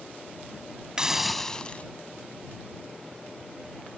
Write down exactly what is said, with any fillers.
(no speech)